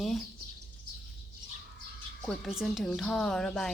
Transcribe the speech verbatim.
ขุดไปจนถึงท่อระบาย